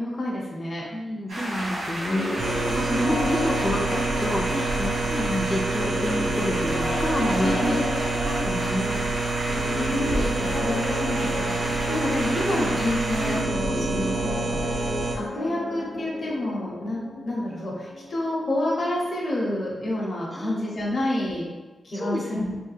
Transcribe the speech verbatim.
深いですね。うん、そうなんですよね。ま、その見事分かると、その過去の実体験レベルというか、ま、ね、そうですね。そういうところです。なんかでも今の聞いて、こう、その、悪役って言っても、なんなんだろう、そう、人を怖がらせるような感じじゃない気がするん